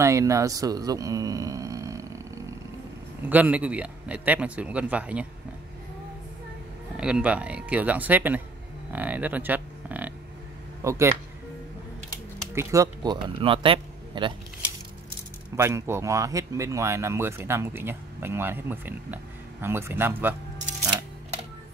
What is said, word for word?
Này là sử dụng gân đấy quý vị ạ. Này tép này sử dụng gân vải nhé. Gân vải kiểu dạng xếp này, này. Đấy, rất là chất. Đấy. Ok. Kích thước của loa tép này đây. Vành của ngóa hết bên ngoài là mười phẩy năm quý vị nhé. Vành ngoài hết mười phẩy năm. Vâng. Đấy.